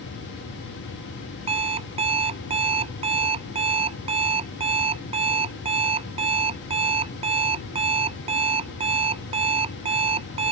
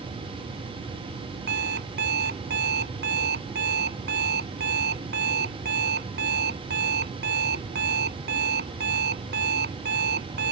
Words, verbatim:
(no speech)